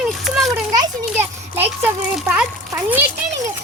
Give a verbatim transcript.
நிச்சயமா விடுங்க guys. நீங்க லைக் சப்ஸ்கிரைப் பண்ணிட்டு நீங்க